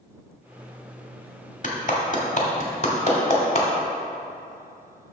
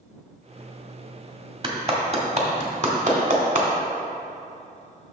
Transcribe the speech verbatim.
(no speech)